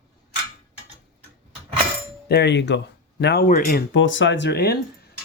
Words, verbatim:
There you go. Now we're in. Both sides are in.